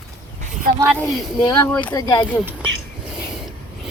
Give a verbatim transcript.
તમારે લેવા હોય તો જાજો.